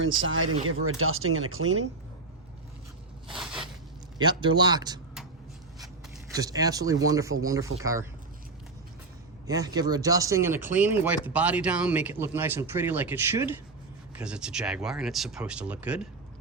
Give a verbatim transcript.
inside and give her a dusting and a cleaning. Yep, they're locked. Just absolutely wonderful, wonderful car. Yeah, give her a dusting and a cleaning, wipe the body down, make it look nice and pretty like it should, because it's a Jaguar and it's supposed to look good.